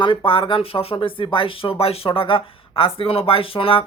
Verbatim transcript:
আমি পার গান সবসময় বেশি বাইশশো বাইশশো টাকা, আজকে কোনো বাইশশো না